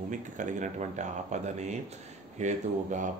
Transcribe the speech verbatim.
భూమికి కలిగినటువంటి ఆపదని హేతువుగా